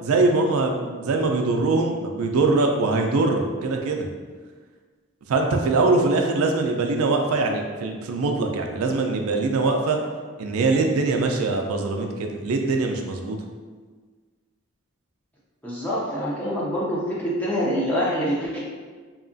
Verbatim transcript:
زي ما زي ما بيضرهم بيضرك وهيضر كده كده. فانت في الاول وفي الاخر لازم يبقى لينا وقفه، يعني في المطلق يعني لازم يبقى لينا وقفه ان هي ليه الدنيا ماشيه بظلاميط كده، ليه الدنيا مش مظبوطه. بالظبط، انا بكلمك برضو في فكره تانية، اللوائح اللي بتمشي